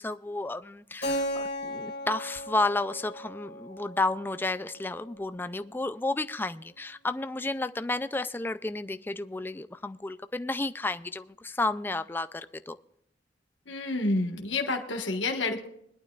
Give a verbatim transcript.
सब वो अम, टफ वाला वो सब हम वो डाउन हो जाएगा इसलिए हम बोलना नहीं वो वो भी खाएँगे। अब ना मुझे नहीं लगता मैंने तो ऐसे लड़के नहीं देखे जो बोले कि हम गोलगप्पे नहीं खाएँगे जब उनको सामने आप ला कर के दो। हुँ, ये बात तो सही है लड़